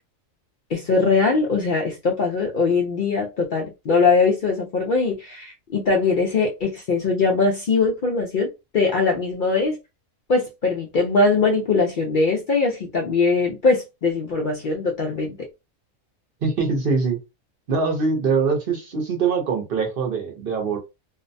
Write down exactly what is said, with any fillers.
¿Esto es real? O sea, esto pasó hoy en día, total, no lo había visto de esa forma y, y también ese exceso ya masivo de información te, a la misma vez, pues permite más manipulación de esta y así también, pues, desinformación totalmente. Sí, sí. No, sí, de verdad sí es, es un tema complejo de, de abordar.